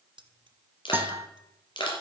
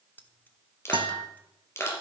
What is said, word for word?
(no speech)